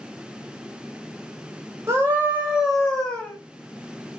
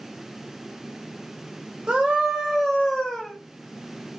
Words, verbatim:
(no speech)